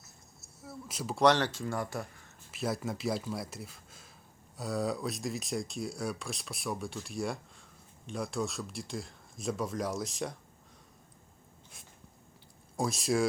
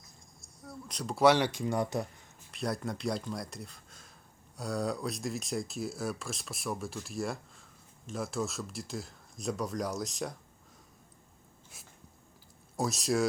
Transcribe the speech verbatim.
Це буквально кімната п'ять на п'ять метрів. Ось дивіться, які приспособи тут є для того, щоб діти забавлялися. Ось